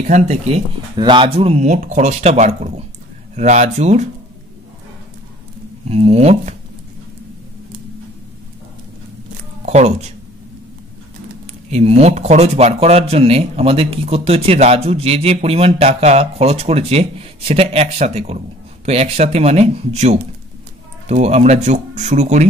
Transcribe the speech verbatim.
এখান থেকে রাজুর মোট খরচটা বার করব। রাজুর মোট খরচ, এই মোট খরচ বার করার জন্য আমাদের কি করতে হচ্ছে, রাজু যে যে পরিমাণ টাকা খরচ করেছে সেটা একসাথে করব। তো একসাথে মানে যোগ, তো আমরা যোগ শুরু করি।